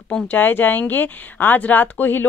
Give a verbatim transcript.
पहुंचाए जाएंगे। आज रात को ही